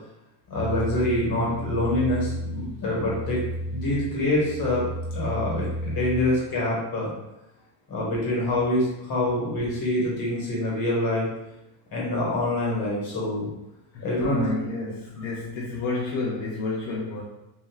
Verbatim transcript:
uh, luxury, not loneliness. Uh, but they, this creates a, uh, like a dangerous gap uh, uh, between how we how we see the things in a real life and uh, online life. So everyone, Uh, yes, this this virtual this virtual world.